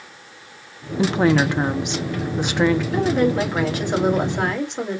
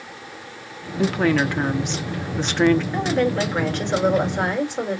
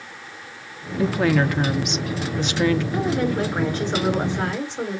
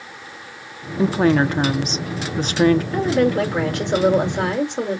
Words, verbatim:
In plainer terms, the strange... Kind of bend my branches a little aside so that